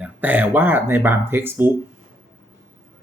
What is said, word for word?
แต่ว่าในบาง textbook